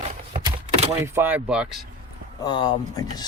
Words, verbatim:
twenty-five bucks. Um, I just